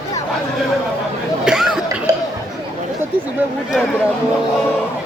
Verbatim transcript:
Ito si May Wood,